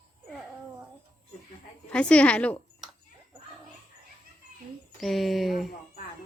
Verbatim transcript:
ไผซื้อให้ลูกเออ